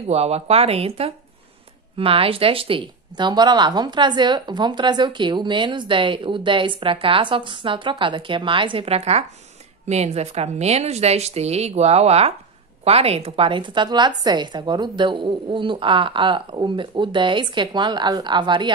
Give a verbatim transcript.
igual a quarenta mais dez t. Então, bora lá. Vamos trazer, vamos trazer o quê? O menos dez, o dez pra cá, só com o sinal trocado. Aqui é mais, vem pra cá, menos. Vai ficar menos dez t igual a quarenta. O quarenta tá do lado certo. Agora, o, o, o, a, a, o, o dez, que é com a, a, a variável,